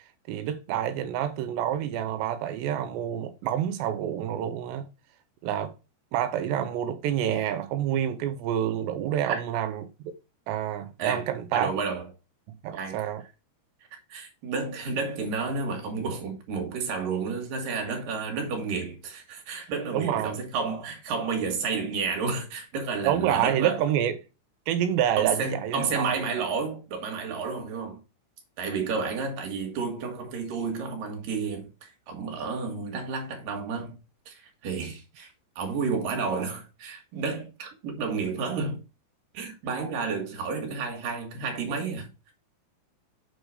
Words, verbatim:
Thì đất đai trên đó tương đối bây giờ mà ba tỷ á, ông mua một đống sao ruộng đồ luôn á, là ba tỷ là ông mua được cái nhà, là có nguyên một cái vườn đủ để ông làm, à, để ông Ê, canh ba tác. đồ, ba đồ. Thật Khoan, sao? đất đất trên đó nếu mà không một, một cái xào ruộng nó, nó sẽ là đất ờ, đất nông nghiệp. Đất nông Đúng nghiệp thì rồi, ông sẽ không không bao giờ xây được nhà luôn. Đất là là, đúng là rồi, đất thì đất mà công nghiệp, cái vấn đề ông là như sẽ vậy đó ông sẽ mãi ông. mãi lỗ, được mãi mãi lỗ luôn, hiểu không? Tại vì cơ bản á, tại vì tôi trong công ty tôi có ông anh kia, ông ở Đắk Lắk, Đắk Nông á, thì ông có nguyên một quả đồi luôn, đất đất nông nghiệp hết luôn, bán ra được hỏi được hai hai hai tỷ mấy à.